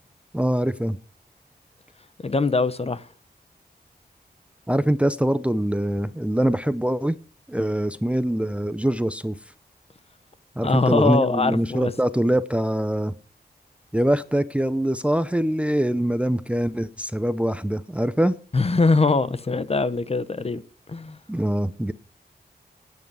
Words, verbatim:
اه عارفها. جامده قوي صراحه. عارف انت يا اسطى برضه ال- اللي انا بحبه قوي، آه اسمه ايه، ال- جورج وسوف. عارف انت الاغنيه اه عارفه المشهوره بس. بتاعته اللي هي بتاع يا بختك يا اللي صاحي الليل مادام كان السبب واحده، عارفها؟ اه سمعتها قبل كده تقريبا. اه